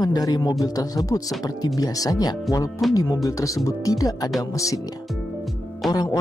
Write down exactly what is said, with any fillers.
dari mobil tersebut seperti biasanya, walaupun di mobil tersebut tidak ada mesinnya. Orang-orang